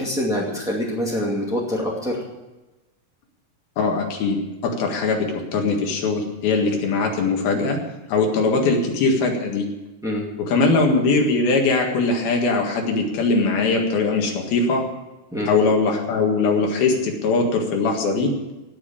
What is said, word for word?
تحس إنها بتخلّيك مثلًا متوتر أكتر؟ آه أكيد، أكتر حاجة بتوترني في الشغل هي الاجتماعات المفاجئة أو الطلبات الكتير فجأة دي، إمم، وكمان لو المدير بيراجع كل حاجة أو حد بيتكلم معايا بطريقة مش لطيفة، أو إمم. لو لح أو لو لاحظت التوتر في اللحظة دي